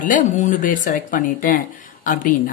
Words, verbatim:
மூணு பேர் செலக்ட் பண்ணிட்டேன் அப்படின்னா